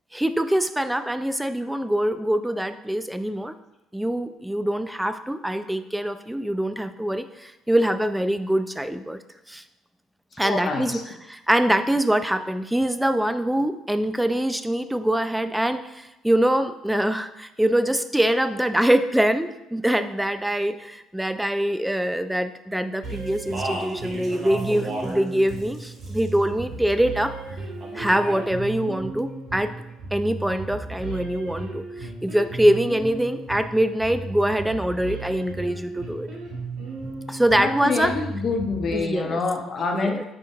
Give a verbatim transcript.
He took his pen up and he said, "You won't go go to that place anymore. You you don't have to. I'll take care of you. You don't have to worry. You will have a very good childbirth." And Oh, that is nice. and that is what happened. He is the one who encouraged me to go ahead and, you know uh, you know just tear up the diet plan that that i that i uh, that that the previous Wow, so institution you they turn they off the give they water. gave me. He told me, tear it up, have Amazing. whatever you want to at any point of time when you want to. If you're craving anything at midnight, go ahead and order it. I encourage you to do it. So that That's was a really good way, you know. Yes, I mean, yes.